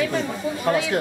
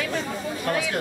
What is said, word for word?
Hey, man,